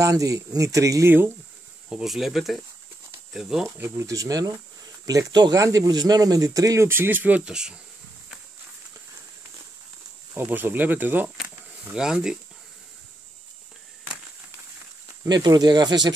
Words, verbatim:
νητριλίου, όπως βλέπετε εδώ, εμπλουτισμένο, πλεκτό γάντι εμπλουτισμένο με νητρίλιο υψηλής ποιότητας. Όπως το βλέπετε εδώ, γάντι με προδιαγραφές